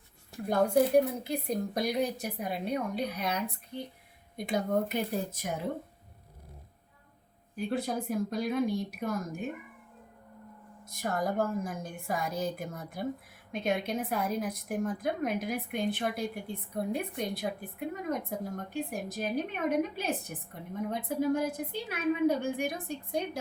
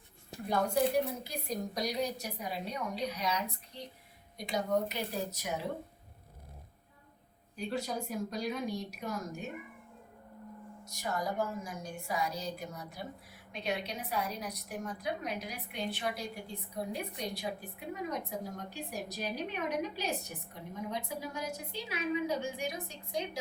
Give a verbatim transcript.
Blouse అయితే మనకి సింపుల్గా ఇచ్చేసారండి. ఓన్లీ హ్యాండ్స్కి ఇట్లా వర్క్ అయితే ఇచ్చారు. ఇది కూడా చాలా సింపుల్గా నీట్గా ఉంది. చాలా బాగుందండి ఇది శారీ అయితే మాత్రం. మీకు ఎవరికైనా శారీ నచ్చితే మాత్రం వెంటనే స్క్రీన్ షాట్ అయితే తీసుకోండి. స్క్రీన్ షాట్ తీసుకుని మన వాట్సాప్ నెంబర్కి సెండ్ చేయండి. మీ ఆర్డర్ని ప్లేస్ చేసుకోండి. మన వాట్సాప్ నెంబర్ వచ్చేసి nine one double zero six eight